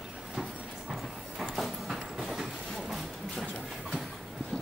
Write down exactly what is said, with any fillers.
(no speech)